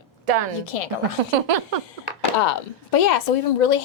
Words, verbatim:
Done. You can't go wrong. um, but yeah, so we've been really